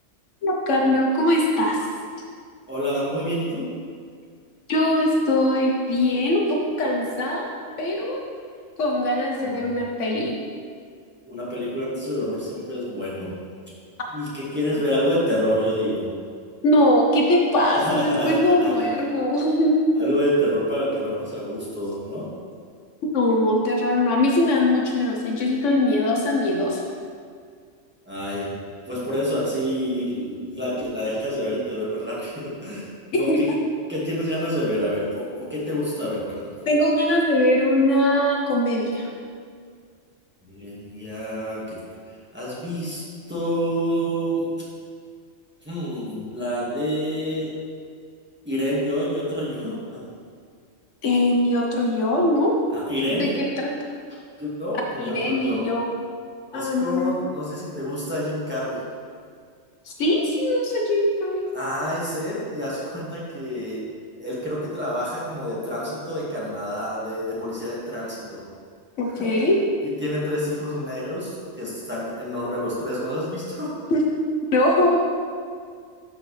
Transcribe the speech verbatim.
Hola, Carlos, ¿cómo estás? Hola, muy bien, ¿y tú? Yo estoy bien, un poco cansada, pero con ganas de ver una peli. Una película antes de dormir siempre es bueno. ¿Y qué quieres ver? Algo de terror, yo digo. No, ¿qué te pasa? Después no duermo. Algo de terror para ponernos a gusto, ¿no? No, terror, no. A mí sí me dan mucho miedo. O sea, yo soy tan miedosa, miedosa. Ay, pues por eso así la, la dejas de ver y te duermes rápido. No, ¿qué, qué tienes ganas de ver? A ver, o, o qué te gusta ver, perdón. Tengo ganas de ver una comedia. Comedia, que- ¿Has visto hmm, la de Irene, yo y otro yo? No. Eh, mi otro yo, ¿no? Ah, ¿De Irene, qué trata? ¿no? Y otro Irene y yo. yo. Es Ah, con, no sé si te gusta Jim Carrey. sí, sí, me gusta Jim Carrey. Ah, es él, y hace cuenta que él creo que trabaja como de tránsito de Canadá, de, de policía de tránsito. Ok. Y tiene tres hijos negros que están enormes los tres, ¿no los has visto? No.